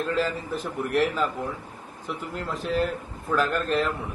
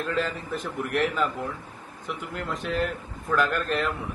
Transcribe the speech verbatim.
कडेन आनीक तशे भुरगेय ना कोण, सो तुमी मातशे फुडाकार घेया म्हणून.